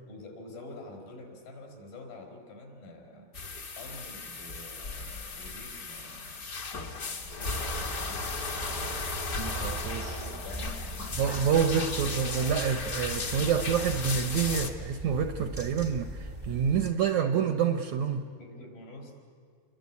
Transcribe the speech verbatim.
وز- وزود على دول، استنى بس نزود على دول كمان آه، ارنولد و- ودين فاهم؟ ما هو فيكتور. لا اسمه ايه ده، في واحد من الدنيا اسمه فيكتور تقريبا اللي نزل ضيع جون قدام برشلونة. فيكتور مونوس